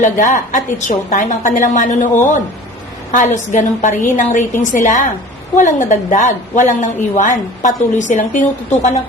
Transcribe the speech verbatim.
Laga at It's Showtime ang kanilang manunood. Halos ganun pa rin ang ratings nila. Walang nadagdag, walang nang iwan. Patuloy silang tinututukan ng